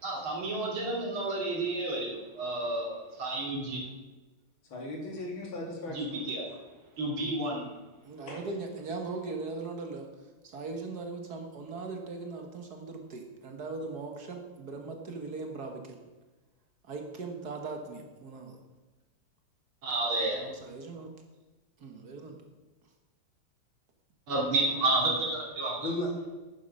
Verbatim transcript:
ആ സംയോജനം എന്നുള്ള രീതിയിൽ വരും. സായുജ്യം സായുജ്യം ശരിക്കും സാറ്റിസ്ഫാക്ഷൻ ടു ബി വൺ. അതിനകത്ത് ഞാൻ നോക്കി എഴുതുന്നുണ്ടല്ലോ, സായുജ്യം എന്ന് പറയുമ്പോൾ ഒന്നാമത് ഇട്ടേക്കുന്ന അർത്ഥം സംതൃപ്തി, രണ്ടാമത് മോക്ഷം, ബ്രഹ്മത്തിൽ വിലയം പ്രാപിക്കൽ, ഐക്യം, താതാത്മ്യം മൂന്നാമത്. സായുജ്യം നോക്കി വരുന്നുണ്ട്.